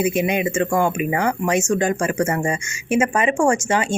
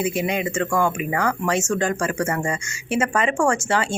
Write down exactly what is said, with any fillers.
இதுக்கு என்ன எடுத்துருக்கோம் அப்படின்னா மைசூர் டால் பருப்பு தாங்க. இந்த பருப்பை வச்சு தான்